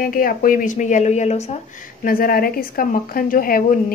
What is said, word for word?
कि आपको ये बीच में येलो येलो सा नज़र आ रहा है कि इसका मक्खन जो है वो